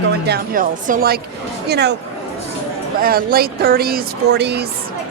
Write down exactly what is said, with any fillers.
going downhill. So like, you know, uh, late thirties, forties.